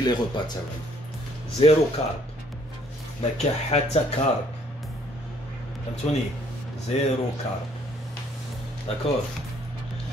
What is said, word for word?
لي غوبا تاعهم زيرو كارب، ما كاين حتى كارب، فهمتوني؟ زيرو كارب، داكور.